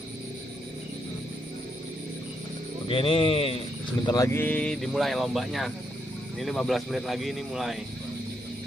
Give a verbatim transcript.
Oke, ini sebentar lagi dimulai lombanya. Ini lima belas menit lagi ini mulai.